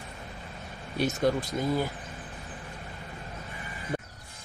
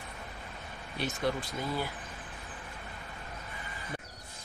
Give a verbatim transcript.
ये इसका रूट्स नहीं है।